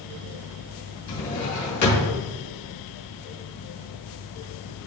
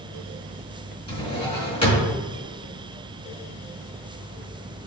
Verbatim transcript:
(no speech)